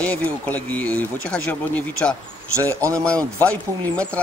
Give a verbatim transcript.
Wie u kolegi Wojciecha Zieloniewicza, że one mają dwa i pół milimetra